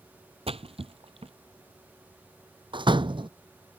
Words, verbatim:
(no speech)